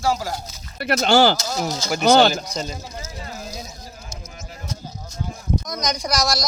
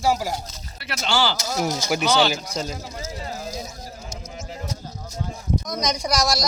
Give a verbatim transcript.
నడిచి రావాలా